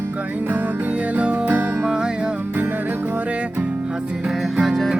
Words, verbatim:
কাইনো বিয়েলো মায়া মিনার ঘরে হাসিলে হাজার